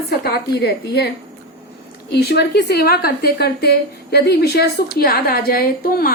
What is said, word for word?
सताती रहती है। ईश्वर की सेवा करते करते यदि विषय सुख याद आ जाए तो